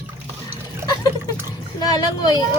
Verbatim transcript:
Nalang mo eh.